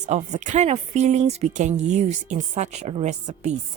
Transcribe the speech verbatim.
of the kind of fillings we can use in such recipes.